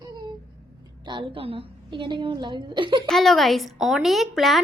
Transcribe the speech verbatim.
hello guys, অনেক plan